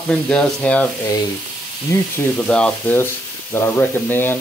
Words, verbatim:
Does have a YouTube about this that I recommend.